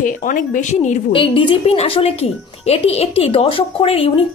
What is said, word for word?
অনেক বেশি নির্ভুল। এই ডিজিপিন আসলে কি? এটি একটি দশ অক্ষরের ইউনিক